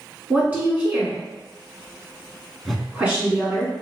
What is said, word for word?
What do you hear? Questioned the other.